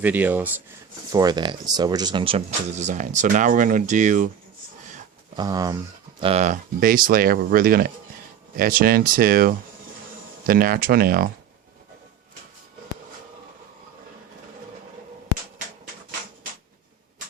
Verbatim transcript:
videos for that. So we're just going to jump into the design. So now we're going to do um, a base layer. We're really going to etch it into the natural nail.